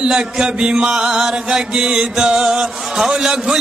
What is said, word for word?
لك بیمار غږیده او